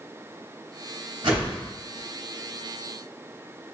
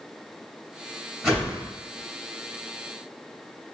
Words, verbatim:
(no speech)